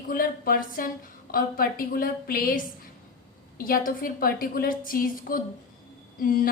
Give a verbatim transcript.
particular person और particular place या तो फिर पर्टिकुलर चीज को